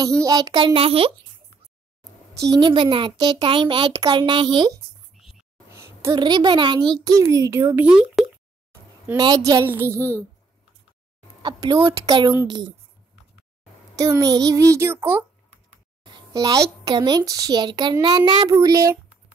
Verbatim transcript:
नहीं ऐड करना है। चीनी बनाते टाइम ऐड करना है। तुर्री बनाने की वीडियो भी मैं जल्दी ही अपलोड करूँगी, तो मेरी वीडियो को लाइक, कमेंट, शेयर करना ना भूले।